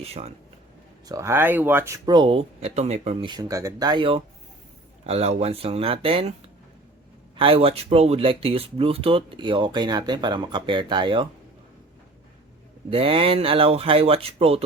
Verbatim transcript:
notification. So, hi Watch Pro. Ito may permission kagad tayo. Allow once lang natin. Hi Watch Pro would like to use Bluetooth. I-okay natin para maka-pair tayo. Then, allow Hi Watch Pro to